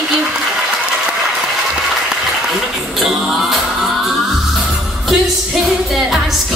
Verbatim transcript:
Thank you. This hand that ice